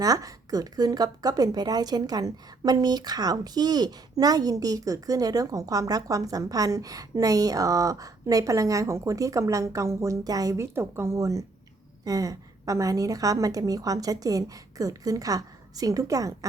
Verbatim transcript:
นะเกิดขึ้นก็ก็เป็นไปได้เช่นกันมันมีข่าวที่น่ายินดีเกิดขึ้นในเรื่องของความรักความสัมพันธ์ในเอ่อในพลังงานของคนที่กำลังกังวลใจวิตกกังวลอ่าประมาณนี้นะคะมันจะมีความชัดเจนเกิดขึ้นค่ะสิ่งทุกอย่าง